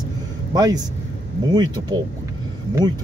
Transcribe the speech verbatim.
Mas muito pouco, muito